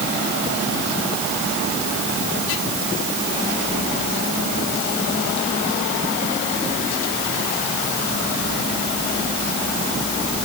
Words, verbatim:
(no speech)